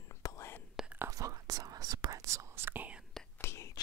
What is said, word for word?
blend of hot sauce, pretzels, and T H